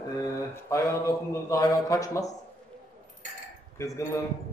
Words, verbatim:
Ee, hayvana dokunduğunda hayvan kaçmaz. Kızgınlığın